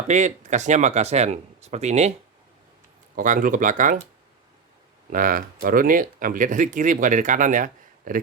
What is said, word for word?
tapi kasihnya magasen seperti ini, kokang dulu ke belakang. Nah baru ini ngambilnya dari kiri bukan dari kanan ya, dari